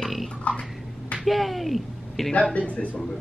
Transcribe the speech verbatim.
Yay! Feeling that fits this one.